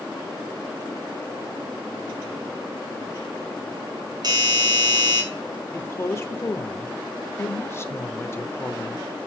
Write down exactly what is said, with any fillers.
He closed with a line. He must know, my dear Pauline.